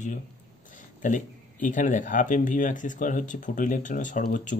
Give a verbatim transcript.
Zero. তাহলে এখানে দেখ half M V max square হচ্ছে ফটোইলেকট্রনের সর্বোচ্চ